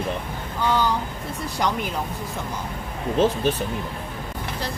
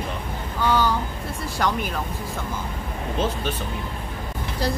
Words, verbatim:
哦，这是小米龙是什么？火锅什么叫小米龙？就是